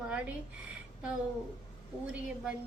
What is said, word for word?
ಮಾಡಿ ನಾವು ಊರಿಗೆ ಬಂದು